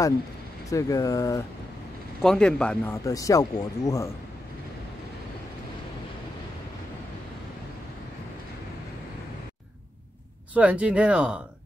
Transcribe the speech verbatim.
看这个光电板啊的效果如何？虽然今天啊